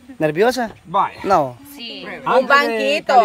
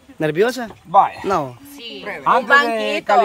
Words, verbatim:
¿Nerviosa? Vaya. No. Sí. Un banquito.